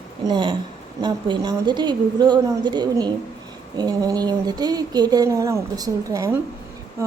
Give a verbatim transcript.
என்ன நான் போய் நான் வந்துட்டு இவ்வளோ நான் வந்துட்டு நீ நீ வந்துட்டு கேட்டதுனால அவங்களுக்கு சொல்கிறேன்.